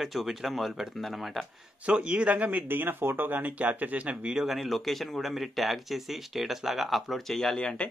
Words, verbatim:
చూపించడం మొదలు పెడుతుంది అనమాట. సో ఈ విధంగా మీరు దిగిన ఫోటో కానీ క్యాప్చర్ చేసిన వీడియో కానీ లొకేషన్ కూడా మీరు ట్యాగ్ చేసి స్టేటస్ లాగా అప్లోడ్ చేయాలి అంటే